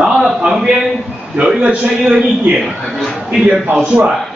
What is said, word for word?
然后呢，旁边有一个缺一个一点，一点跑出来。